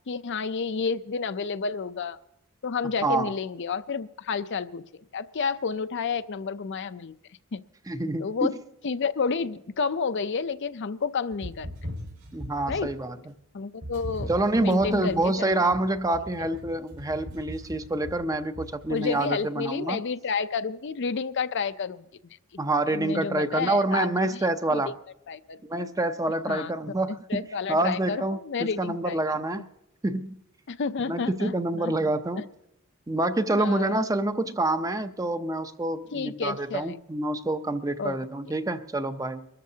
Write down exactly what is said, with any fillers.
कि हाँ ये ये इस दिन अवेलेबल होगा, तो हम जाके हाँ। मिलेंगे और फिर हाल चाल पूछेंगे। अब क्या, फोन उठाया, एक नंबर घुमाया, मिल गए। तो वो चीजें थोड़ी कम हो गई है, लेकिन हमको कम नहीं करना है। हाँ सही राइट। बात है। हमको चलो, तो नहीं बहुत मेंटेन करके बहुत सही चलना रहा, है। मुझे काफी हेल्प हेल्प मिली इस चीज को लेकर। मैं भी कुछ अपनी नई मुझे भी हेल्प आदतें मिली, बनाऊंगा। मैं भी ट्राई करूंगी, रीडिंग का ट्राई करूंगी मैं भी। हाँ रीडिंग तुमने का जो ट्राई करना, बताया और मैं आज मैं मैं स्ट्रेस वाला, रीडिंग का ट्राई मैं करूंगी। स्ट्रेस वाला ट्राई हाँ करूंगा। तुम स्ट्रेस वाला आज ट्राई देखता करो, हूँ मैं किसका रीडिंग नंबर ट्राई लगाना है। मैं किसी का नंबर करूंगी। लगाता हूँ। बाकी चलो, मुझे ना हाँ असल में कुछ काम है, तो मैं उसको ठीक निपटा है, देता हूँ, चलेगा। मैं उसको कंप्लीट कर देता हूँ। ओके। ठीक है, चलो बाय।